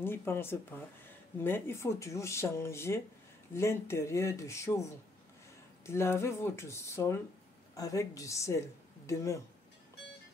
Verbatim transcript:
N'y pense pas, mais il faut toujours changer l'intérieur de chez vous. Lavez votre sol avec du sel demain.